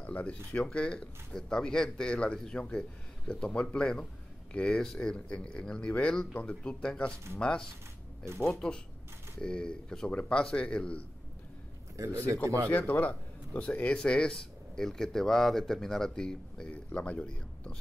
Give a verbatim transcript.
La decisión que, que está vigente es la decisión que, que tomó el Pleno, que es en, en, en el nivel donde tú tengas más eh, votos eh, que sobrepase el, el, el cinco por ciento, ¿verdad? Entonces ese es el que te va a determinar a ti eh, la mayoría. Entonces